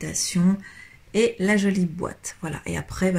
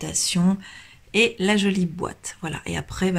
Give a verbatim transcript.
invitation et la jolie boîte. Voilà, et après, bah,